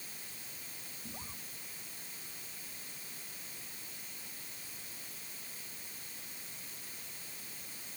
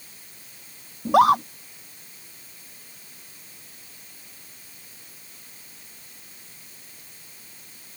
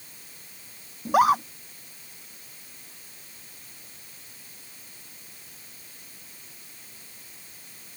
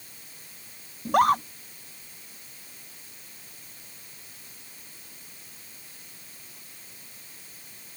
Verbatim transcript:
(no speech)